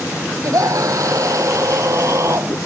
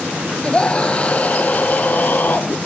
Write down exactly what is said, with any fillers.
(no speech)